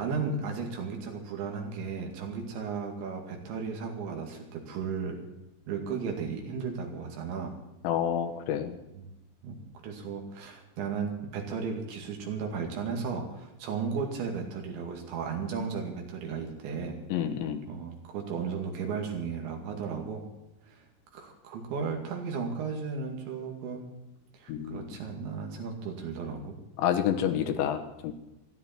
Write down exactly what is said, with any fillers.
나는 아직 전기차가 불안한 게 전기차가 배터리 사고가 났을 때 불을 끄기가 되게 힘들다고 하잖아. 어, 그래. 그래서 나는 배터리 기술이 좀 더 발전해서 전고체 배터리라고 해서 더 안정적인 배터리가 있대. 음, 음. 어, 그것도 어느 정도 개발 중이라고 하더라고. 그, 그걸 타기 전까지는 조금 음. 그렇지 않나 생각도 들더라고. 아직은 좀 이르다. 좀